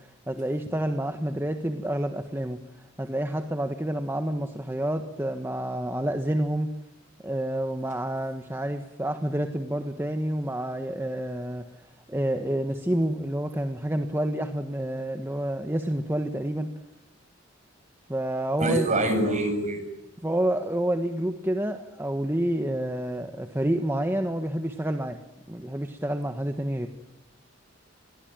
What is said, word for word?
هتلاقيه اشتغل مع احمد راتب اغلب افلامه، هتلاقيه حتى بعد كده لما عمل مسرحيات مع علاء زينهم، آه، ومع مش عارف احمد راتب برضو تاني، ومع آه، آه، آه، نسيبه اللي هو كان حاجه متولي احمد، آه، اللي هو ياسر متولي تقريبا. فهو ايوه ايوه ايوه. فهو هو ليه جروب كده او ليه آه، فريق معين هو بيحب يشتغل معاه، ما بيحبش يشتغل مع حد تاني غيره.